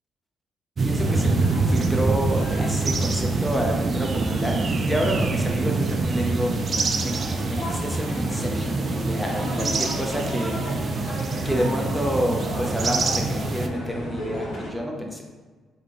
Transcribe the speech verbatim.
Pienso que se filtró ese concepto a la cultura popular y ahora con mis amigos yo también le digo, me quise hacer un incendio de cualquier cosa que, que de pronto pues hablamos de que me quieren meter una idea que yo no pensé.